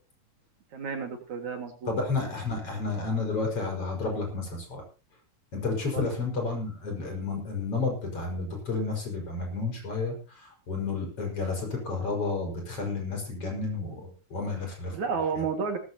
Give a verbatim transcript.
تمام يا دكتور، ده طب مظبوط. احنا احنا احنا انا دلوقتي هض- هضرب لك مثل صغير. انت بتشوف اتفضل. الافلام طبعا، ال- الم- النمط بتاع إن الدكتور النفسي بيبقى مجنون شويه، وانه ال- جلسات الكهرباء بتخلي الناس تتجنن و- وما الى خلافه لا، من هو الحاجات دي. موضوع